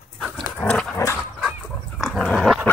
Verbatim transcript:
(no speech)